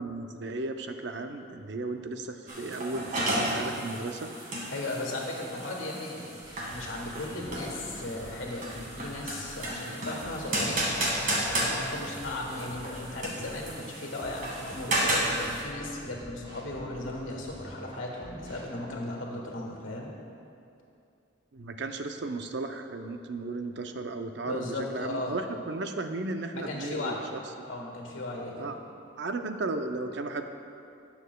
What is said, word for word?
الابتدائية بشكل عام اللي هي وانت لسه في اول سنة في المدرسة. ايوه بس على فكره الحوار دي يعني مش عند كل الناس حلوه، في ناس عشان تفهم صغيره مش مع يعني انت عارف زمان ما كانش في توعيه موجوده، في ناس جت من صحابي هم اللي زاروا دي اسوء مرحله في حياتهم بسبب لما كان ده قبل التنمر، فاهم؟ ما كانش لسه المصطلح ممكن نقول انتشر او اتعرف بالظبط بشكل عام، او احنا اه ما كناش فاهمين ان ما احنا كانش في بنأذي وعي، شخص. اه ما كانش في وعي كده. اه عارف انت لو لو كان حد